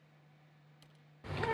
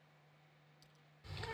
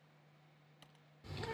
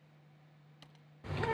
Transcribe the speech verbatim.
(no speech)